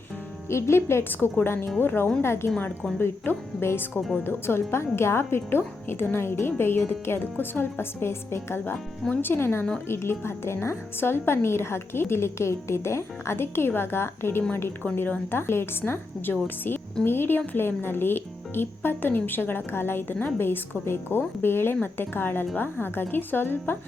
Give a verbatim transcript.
ಇಡ್ಲಿ ಪ್ಲೇಟ್ಸ್ಗೂ ಕೂಡ ನೀವು ರೌಂಡ್ ಆಗಿ ಮಾಡಿಕೊಂಡು ಇಟ್ಟು ಬೇಯಿಸ್ಕೋಬೋದು. ಸ್ವಲ್ಪ ಗ್ಯಾಪ್ ಇಟ್ಟು ಇದನ್ನ ಇಡಿ, ಬೇಯೋದಕ್ಕೆ ಅದಕ್ಕೂ ಸ್ವಲ್ಪ ಸ್ಪೇಸ್ ಬೇಕಲ್ವಾ. ಮುಂಚೆನೆ ನಾನು ಇಡ್ಲಿ ಪಾತ್ರೆನ ಸ್ವಲ್ಪ ನೀರು ಹಾಕಿ ದಿಲಿಕ್ಕೆ ಇಟ್ಟಿದ್ದೆ. ಅದಕ್ಕೆ ಇವಾಗ ರೆಡಿ ಮಾಡಿ ಇಟ್ಕೊಂಡಿರುವಂತ ಪ್ಲೇಟ್ಸ್ ನ ಜೋಡಿಸಿ ಮೀಡಿಯಂ ಫ್ಲೇಮ್ ನಲ್ಲಿ ಇಪ್ಪತ್ತು ನಿಮಿಷಗಳ ಕಾಲ ಇದನ್ನ ಬೇಯಿಸ್ಕೋಬೇಕು. ಬೇಳೆ ಮತ್ತೆ ಕಾಳಲ್ವಾ, ಹಾಗಾಗಿ ಸ್ವಲ್ಪ